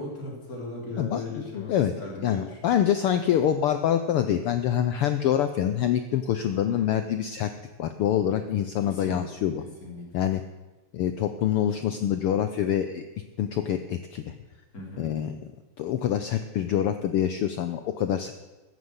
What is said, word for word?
O taraflara Ya biraz bak, böyle yaşamak evet isterdim yani diye düşünüyorum. bence sanki o barbarlıktan da değil. Bence hem, hem coğrafyanın hem iklim koşullarının verdiği bir sertlik var. Doğal olarak insana da Kesinlikle, yansıyor bu. kesinlikle. Yani e, toplumun oluşmasında coğrafya ve iklim çok e- etkili. Hı hı. E, o kadar sert bir coğrafyada yaşıyorsan, o kadar